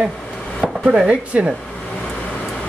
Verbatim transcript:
Put an X in it.